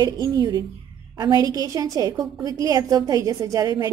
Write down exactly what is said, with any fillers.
in urine. આ medication છે ખૂબ ક્વિકલી એબ્ઝોર્બ થઈ જશે જ્યારે